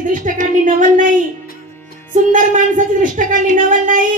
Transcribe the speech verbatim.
दृष्ट काढली नवल नाही, सुंदर माणसाची दृष्ट काढली नवल नाही.